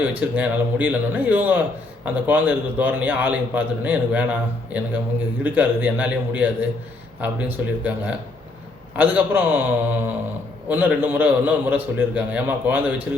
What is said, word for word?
வச்சுருக்கேன், என்னால் முடியலன்னொன்னே இவங்க அந்த குழந்தை இருக்கிற தோரணையும் ஆளையும் பார்த்துட்டோன்னே எனக்கு வேணாம், எனக்கு அவங்க இடுக்காக இருக்குது, என்னாலேயே முடியாது அப்படின்னு சொல்லியிருக்காங்க. அதுக்கப்புறம் இன்னும் ரெண்டு முறை இன்னொரு முறை சொல்லியிருக்காங்க, ஏமா குழந்தை வச்சுருக்க